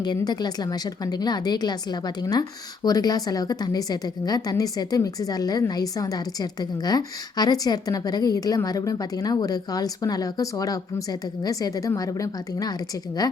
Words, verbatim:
நீங்கள் எந்த கிளாஸில் மெஷர் பண்ணுறீங்களோ அதே கிளாஸில் பார்த்தீங்கன்னா ஒரு கிளாஸ் அளவுக்கு தண்ணி சேர்த்துக்குங்க. தண்ணி சேர்த்து மிக்ஸி ஜாரில் நைஸாக வந்து அரைச்சி எடுத்துக்குங்க. அரைச்சி எடுத்தின பிறகு இதில் மறுபடியும் பார்த்தீங்கன்னா ஒரு கால் ஸ்பூன் அளவுக்கு சோடா உப்பும் சேர்த்துக்குங்க. சேர்த்துட்டு மறுபடியும் பார்த்தீங்கன்னா அரைச்சிக்குங்க.